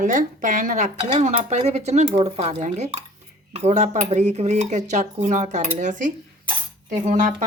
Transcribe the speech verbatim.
ਲਿਆ ਪੈਨ ਰੱਖ ਲਿਆ। ਹੁਣ ਆਪਾਂ ਇਹਦੇ ਵਿੱਚ ਨਾ ਗੁੜ ਪਾ ਦਿਆਂਗੇ। ਗੁੜ ਆਪਾਂ ਬਰੀਕ ਬਰੀਕ ਚਾਕੂ ਨਾਲ ਕਰ ਲਿਆ ਸੀ ਤੇ ਹੁਣ ਆਪਾਂ